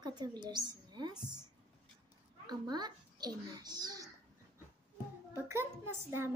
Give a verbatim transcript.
katabilirsiniz. Ama emer. Bakın nasıl da hemen